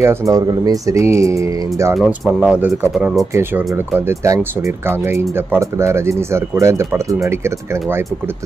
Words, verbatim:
கமல்ஹாசன் அவர்களுமே சரி இந்த அனௌன்ஸ்மெண்ட்லாம் வந்ததுக்கப்புறம் லோகேஷ் அவர்களுக்கு வந்து தேங்க்ஸ் சொல்லியிருக்காங்க. இந்த படத்தில் ரஜினி சார் கூட இந்த படத்தில் நடிக்கிறதுக்கு எனக்கு வாய்ப்பு கொடுத்து